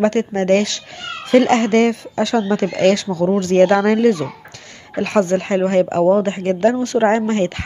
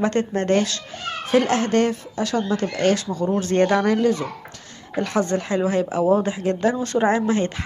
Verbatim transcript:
ما تتمداش في الأهداف عشان ما تبقاش مغرور زيادة عن اللزوم. الحظ الحلو هيبقى واضح جدا وسرعان ما هيتحقق